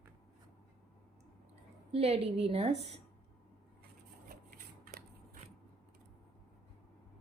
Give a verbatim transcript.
Lady Venus,